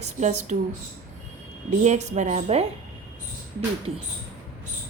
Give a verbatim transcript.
X plus two D x बराबर D T.